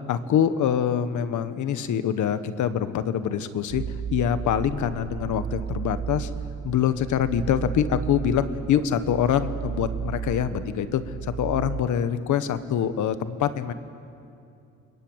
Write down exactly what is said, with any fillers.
Aku, eee, memang ini sih udah kita berempat udah berdiskusi, ya paling karena dengan waktu yang terbatas, belum secara detail tapi aku bilang, "Yuk satu orang," eee, buat mereka ya bertiga itu, "satu orang boleh request satu, eee, tempat yang me"